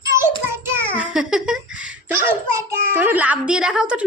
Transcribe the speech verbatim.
তুমি লাভ দিয়ে দেখাও তো।